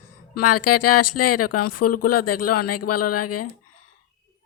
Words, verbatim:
মার্কেটে আসলে এরকম ফুলগুলো দেখলে অনেক ভালো লাগে।